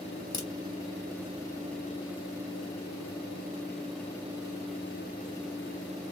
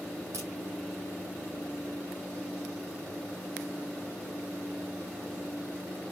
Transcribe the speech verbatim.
(no speech)